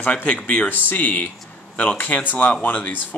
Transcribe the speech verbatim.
If I pick B or C, that'll cancel out one of these